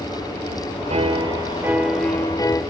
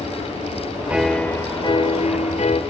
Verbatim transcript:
(no speech)